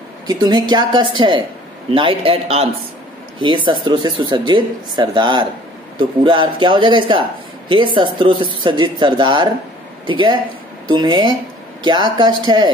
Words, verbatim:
कि तुम्हें क्या कष्ट है। नाइट एट आर्म्स, हे शस्त्रों से सुसज्जित सरदार। तो पूरा अर्थ क्या हो जाएगा इसका, हे शस्त्रों से सुसज्जित सरदार, ठीक है, तुम्हें क्या कष्ट है।